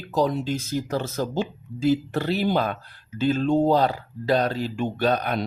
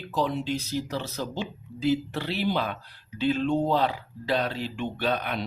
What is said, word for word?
kondisi tersebut diterima di luar dari dugaan